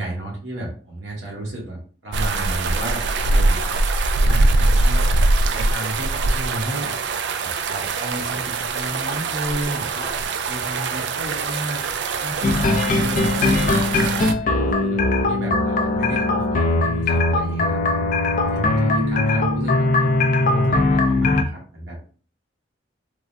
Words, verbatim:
ใหญ่เนาะที่แบบผมเนี่ยจะรู้สึกแบบประหม่าหรือว่าเออในทางที่ในทางที่ทำให้แบบเราต้องไปทำงานนิดนึงหรือว่ามีพลังงานช่วยมากที่แบบเราไม่ได้คุ้นเคยไม่รู้จักอะไรอย่างเงี้ยครับที่มันจะยิ่งทำให้เรารู้สึกแบบเรามากๆครับเหมือนแบบ